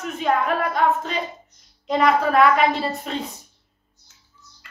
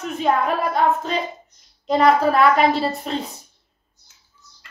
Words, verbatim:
jaren laat aftrekken en achterna kan je het vries.